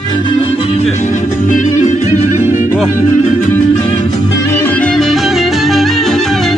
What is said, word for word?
Wow.